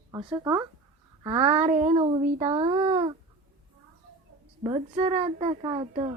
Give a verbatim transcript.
असं का? अरे नोबिता बघ जरा आता काय होतं.